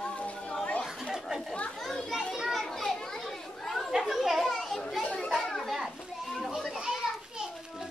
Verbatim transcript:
That's okay.